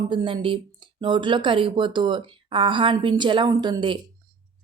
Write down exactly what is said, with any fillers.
ఉంటుందండి. నోట్లో కరిగిపోతూ ఆహా అనిపించేలా ఉంటుంది.